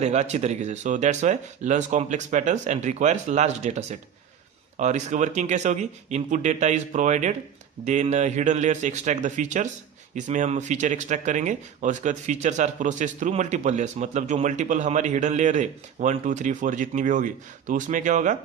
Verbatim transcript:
रहेगा अच्छी तरीके से। So that's why learns complex patterns and requires large data set. और इसकी वर्किंग कैसे होगी, input data is provided, then hidden layers extract the features, इसमें हम फीचर एक्सट्रैक्ट करेंगे और उसके बाद features are process through multiple layers, मतलब जो मल्टीपल हमारी हिडन लेयर है वन टू थ्री फोर जितनी भी होगी, तो उसमें क्या होगा